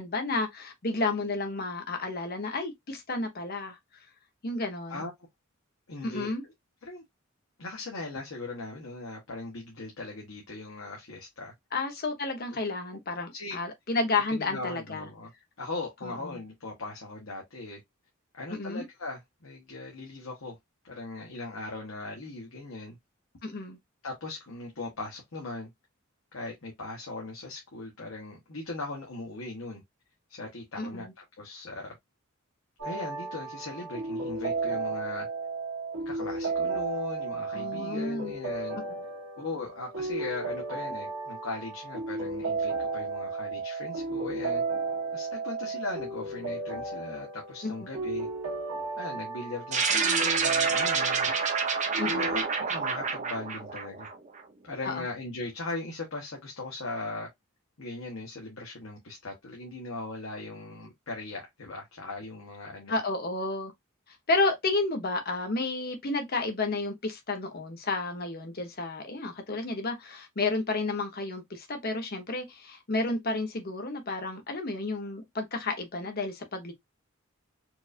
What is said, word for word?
Ba na bigla mo nalang maaalala na, "Ay pista na pala." Yung gano'n. Ah, hindi. Mm. Parang nakasanayan lang siguro namin 'no, na parang big deal talaga dito yung, ah, fiesta. Ah, so talagang kailangan parang, Kasi ah, pinaghahandaan talaga? oo. Ako kung ako Oo. pumapasok ako dati, eh, ano Mm. talaga nag ah, li-leave ako. Parang ilang araw na leave ganyan. Mm. Tapos kung pumapasok naman, kahit may pasok ako nun sa school parang dito na ako na umuuwi nun, sa tita ko na. Mm. Tapos, ah, ayan dito nagse-celebrate, ini-invite ko yung mga kaklase ko nun, yung mga kaibigan Hmm. ganyan. Mm. Oo, ah, kasi, ah, ano pa yan, eh, nung college nga parang na-invite ko pa yung mga college friends ko, ayan. Tas nagpunta sila, nag-overnight lang sila tapos nung Mm. gabi, ah, nag-bilyar lang kami, nag-inuman. So, Mm. ayun nakipag-bonding talaga. Parang, Oo. ah, enjoy. Tsaka yung isa pa sa gusto ko sa ganyan, eh, selebrasyon ng pista talagang hindi nawawala yung perya, 'di ba? Tsaka yung mga ano Ah, oo. Pero tingin mo ba, ah, may pinagkaiba na yung pista noon sa ngayon diyan sa ayan katulad niyan 'di ba, meron pa rin naman kayong pista pero siyempre meron pa rin siguro na parang alam mo yun, yung pagkakaiba na dahil sa pagli